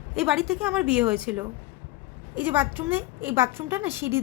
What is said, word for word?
এই বাড়ি থেকে আমার বিয়ে হয়েছিল। এই যে বাথরুম নেই, এই বাথরুমটা না সিঁড়ি